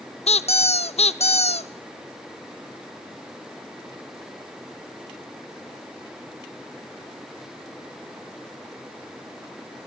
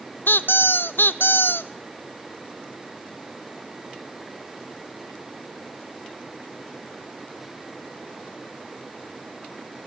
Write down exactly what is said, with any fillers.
(no speech)